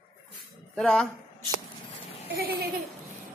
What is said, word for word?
Tara!